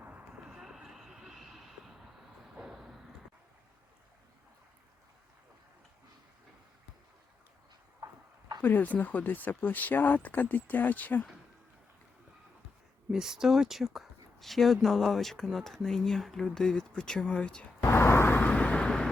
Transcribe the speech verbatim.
Поряд знаходиться площадка дитяча, місточок, ще одна лавочка натхнення, люди відпочивають.